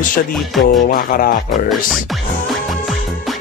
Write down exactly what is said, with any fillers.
siya dito, mga ka-rockers.